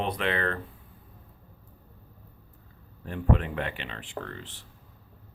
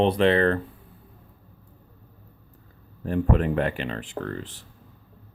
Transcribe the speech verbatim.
holes there. Then putting back in our screws.